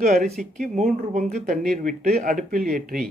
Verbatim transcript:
அரிசிக்கு மூன்று பங்கு தண்ணீர் விட்டு அடுப்பில் ஏற்றி